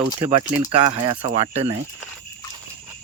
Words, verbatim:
चौथे बाटलीन का आहे असं वाटत नाही.